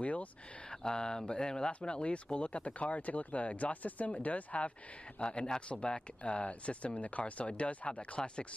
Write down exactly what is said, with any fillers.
wheels. Um, but then last but not least, we'll look at the car, take a look at the exhaust system. It does have uh, an axle back uh, system in the car, so it does have that classic